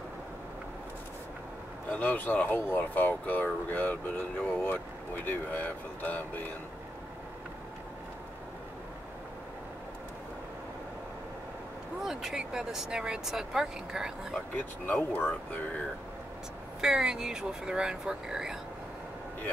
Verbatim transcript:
I know it's not a whole lot of fall color we got, but enjoy what we do have for the time being. I'm a little intrigued by this no roadside parking currently. Like it's nowhere up through here. It's very unusual for the Rowan Fork area.